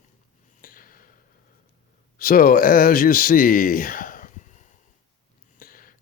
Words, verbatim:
So, as you see,